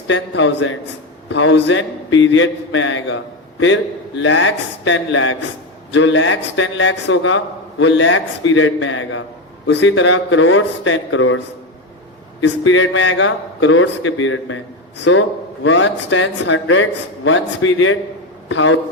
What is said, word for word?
Ten thousand, thousand period में आएगा। फिर लैक्स, टेन लैक्स, जो लैक्स टेन लैक्स होगा वो लैक्स पीरियड में आएगा। उसी तरह करोड़, टेन करोड़ किस पीरियड में आएगा? करोड़ के पीरियड में। So once, tense, hundreds, ones period, thousand